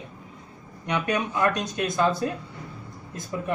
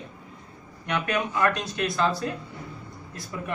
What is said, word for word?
यहाँ पे हम आठ इंच के हिसाब से इस प्रकार